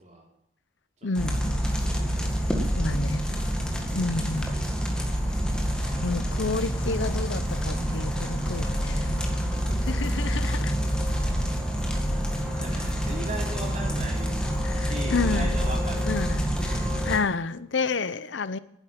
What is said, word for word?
음.そうだね。うん。うん、クオリティがどうだったかっていうと、意外とわかんないし、意外とわかる。うん。うん。で、あの